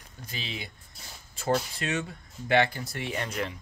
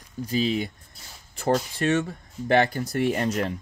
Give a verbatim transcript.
the torque tube back into the engine.